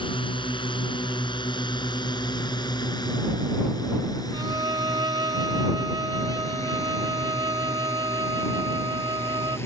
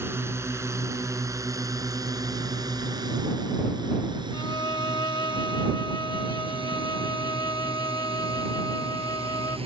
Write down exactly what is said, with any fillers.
(no speech)